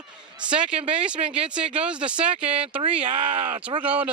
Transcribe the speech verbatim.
Second baseman gets it, goes to second. Three outs. We're going to